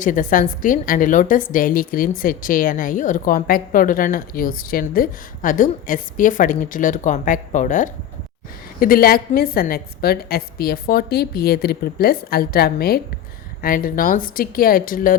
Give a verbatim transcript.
ചെയ്ത sunscreen and lotus daily cream set ചെയ്യാനായി ഒരു കോമ്പാക്ട് പൗഡറാണ് യൂസ് ചെയ്യുന്നത്. അതും എസ് പി എഫ് അടങ്ങിയിട്ടുള്ള ഒരു കോമ്പാക്ട് പൗഡർ. ഇത് Lakme sun expert S P F forty P A triple plus ultra mate and non sticky ആയിട്ടുള്ള